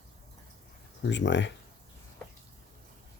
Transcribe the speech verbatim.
Here's my